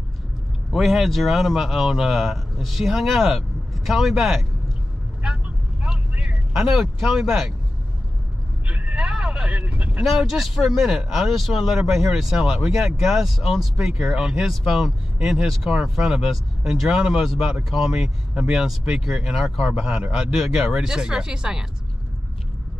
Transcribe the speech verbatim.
We had Geronimo on, uh, she hung up. Call me back. That was, that was weird. I know, call me back. No. No, just for a minute. I just want to let everybody hear what it sounds like. We got Gus on speaker on his phone in his car in front of us, and Geronimo's about to call me and be on speaker in our car behind her. All right, do it, go. Ready, set, go. Just for a few seconds.